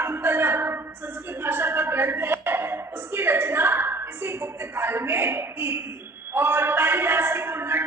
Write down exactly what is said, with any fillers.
संस्कृत भाषा का ग्रंथ है, उसकी रचना इसी गुप्त काल में की थी और कालिदास की तुलना